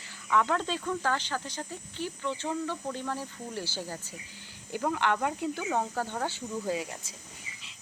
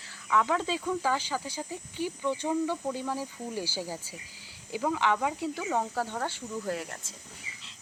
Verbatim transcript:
আবার দেখুন তার সাথে সাথে কি প্রচণ্ড পরিমাণে ফুল এসে গেছে এবং আবার কিন্তু লঙ্কা ধরা শুরু হয়ে গেছে।